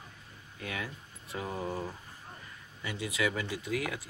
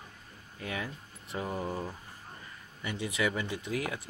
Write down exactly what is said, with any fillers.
Ayan. So, nineteen seventy-three at